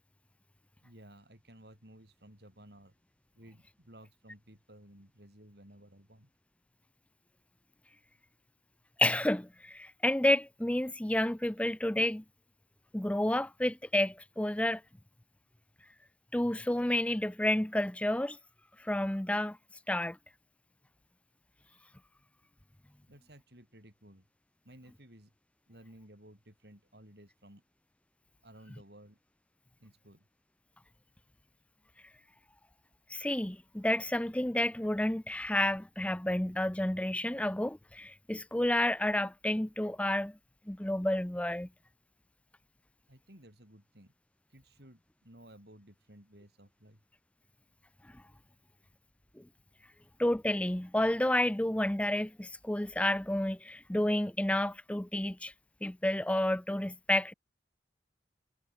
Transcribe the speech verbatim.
Yeah, I can watch movies from Japan or read blogs from people in Brazil whenever I want. And that means young people today grow up with exposure to so many different cultures from the start. That's actually pretty cool. My nephew is learning about different holidays from around the world in school. See, that's something that wouldn't have happened a generation ago. Schools are adapting to our global world. I think that's a good thing. Kids should know about different ways of life. Totally. Although I do wonder if schools are going doing enough to teach people or to respect.